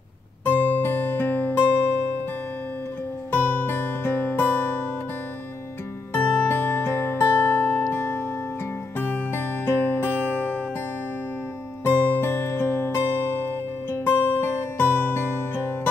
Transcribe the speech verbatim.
(no speech)